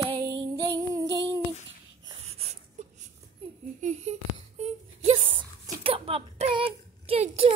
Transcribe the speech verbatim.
Ding, ding, ding, ding. Yes, I got my bag.